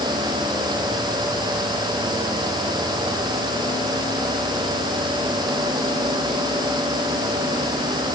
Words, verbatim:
(no speech)